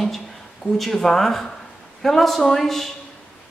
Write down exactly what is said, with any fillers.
cultivar relações